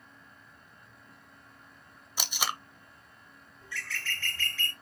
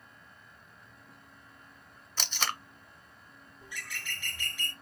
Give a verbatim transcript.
(no speech)